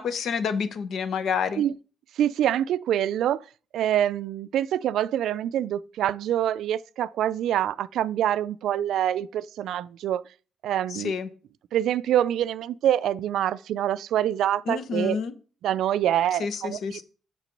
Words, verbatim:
Questione d'abitudine magari. Sì, sì, sì, anche quello. Ehm, penso che a volte veramente il doppiaggio riesca quasi a a cambiare un po' il il personaggio. Ehm, Sì. per esempio mi viene in mente Eddie Murphy, no, la sua risata che Mh-mh. da noi è Sì, sì, sì, s